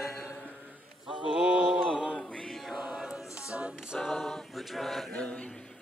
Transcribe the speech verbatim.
For we are the sons of the dragon.